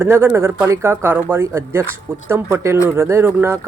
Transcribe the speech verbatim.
વડનગર નગરપાલિકા કારોબારી અધ્યક્ષ ઉત્તમ પટેલનું હૃદયરોગના